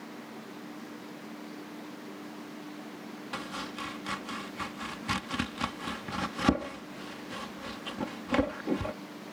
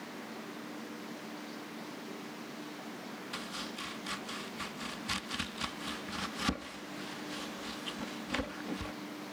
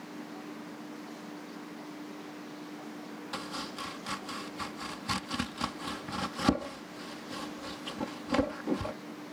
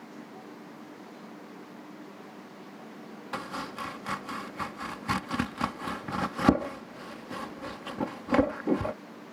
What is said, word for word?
(no speech)